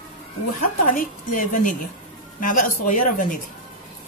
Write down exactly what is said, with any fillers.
وحط عليه فانيليا، معلقه صغيره فانيليا.